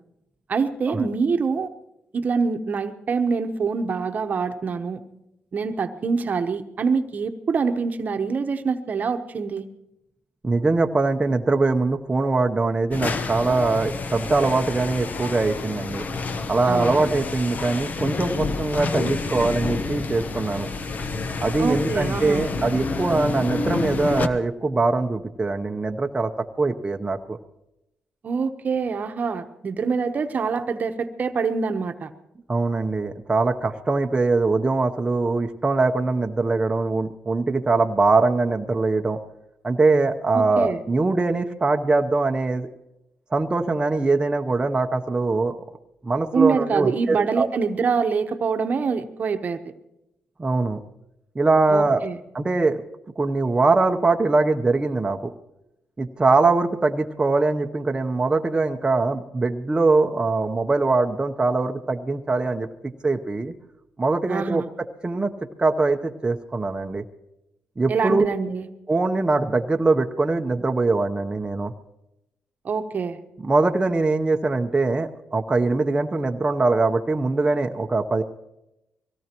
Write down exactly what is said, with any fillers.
అయితే అవునండి. మీరు ఇట్లా నైట్ టైమ్ నేను ఫోను బాగా వాడుతున్నాను. నేను తగ్గించాలి అని మీకు ఎప్పుడు అనిపించింది? ఆ రియలైజేషన్ అసలెలా వచ్చింది? నిజం చెప్పాలంటే నిద్రపోయే ముందు ఫోను వాడడం అనేది నాకు చాలా పెద్ద అలవాటుగానే ఎక్కువగా అయిపోయిందండి. అలా అవును. అలవాటయిపోయింది కానీ కొంచెం కొంచెంగా తగ్గించుకోవాలని చెప్పి చేస్తున్నాను. అది ఓకే. ఎందుకంటే ఆహా! అది ఎక్కువ నా నిద్ర మీద ఎక్కువ భారం చూపించేదండి. నిద్ర చాలా తక్కువైపోయేది నాకు. ఓకే. ఆహా! నిద్ర మీదయితే చాలా పెద్ద ఎఫెక్టే పడిందనమాట. అవునండి. చాలా కష్టమైపోయేది. ఉదయం అసలు ఇష్టం లేకుండా నిద్ర లెగడం, ఒం ఒంటికి చాలా భారంగా నిద్రలేయడం. అంటే ఓకే. ఆహ్, న్యూ డేని స్టార్ట్ చేద్దాం అనే సంతోషం గాని, ఏదైనా గూడా నాకసలు మనసులో ఉండేది నుండి కాదు. ఈ వచ్చేది బడలిక కాదు. నిద్ర లేకపోవడమే ఎక్కువైపోయేది. అవును. ఇలా ఓకే. అంటే కొన్ని వారాల పాటు ఇలాగే జరిగింది నాకు. ఇది చాలా వరకు తగ్గించుకోవాలి అని జెప్పి ఇంక నేను మొదటగా ఇంకా బెడ్‌లో ఆహ్, మొబైల్ వాడడం చాలా వరకు తగ్గించాలి అని జెప్పి ఫిక్స్ అయిపోయి, మొదటగా అయితే ఆహా! ఒక్క చిన్న చిట్కాతో అయితే చేసుకున్నానండి. ఎప్పుడు ఎలాంటిదండి? ఫోన్‌ని నాకు దగ్గరలో బెట్టుకొని నిద్రబోయేవాడినండి నేను. ఓకే. మొదటగా నేనేం జేశానంటే, ఒక ఎనిమిది గంటలు నిద్రుండాలి గాబట్టి, ముందుగానే ఒక పది